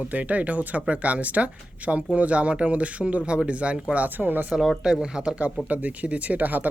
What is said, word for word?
মধ্যে এটা এটা হচ্ছে আপনার কামিজটা সম্পূর্ণ জামাটার মধ্যে সুন্দরভাবে ডিজাইন করা আছে। ওনা সালোয়ারটা এবং হাতার কাপড়টা দেখিয়ে দিচ্ছি। এটা হাতার